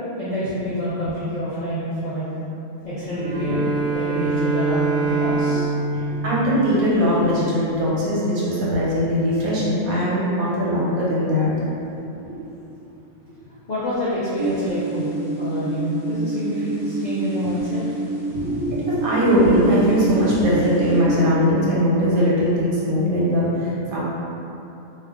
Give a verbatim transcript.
entire city got completely offline for an extended period, like a digital detox. I've completed long digital detoxes, which were surprisingly refreshing. I haven't gone for longer than that. What was that experience like for you? Uh, did you see things change in your mindset? It was eye opening. I felt so much present in my surroundings. I noticed the little things more, like the sound